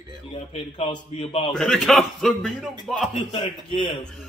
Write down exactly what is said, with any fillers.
You gotta pay the cost to be a boss. Pay the cost to be the boss. I guess.